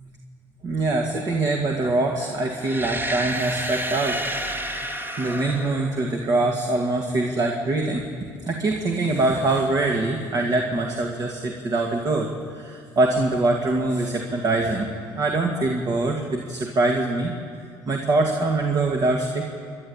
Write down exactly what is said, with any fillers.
Yeah, sitting here by the rocks, I feel like time has swept out. The wind moving through the grass almost feels like breathing. I keep thinking about how rarely I let myself just sit without a goal. Watching the water move is hypnotizing. I don't feel bored, which surprises me. My thoughts come and go without stick.